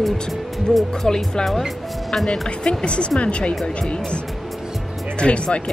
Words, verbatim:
raw cauliflower, and then I think this is manchego cheese. Tastes like it.